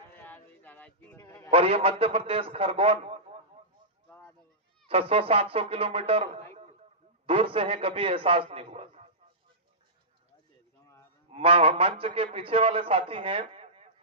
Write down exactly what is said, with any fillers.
और ये मध्य प्रदेश खरगोन छह सौ सात सौ किलोमीटर दूर से है, कभी एहसास नहीं हुआ। मंच के पीछे वाले साथी हैं